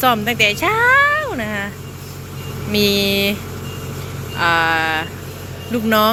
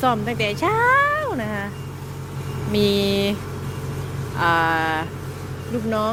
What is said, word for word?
ซ้อมตั้งแต่เช้านะคะมีลูกน้อง